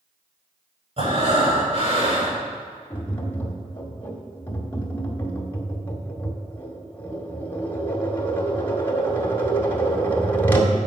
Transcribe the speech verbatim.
(no speech)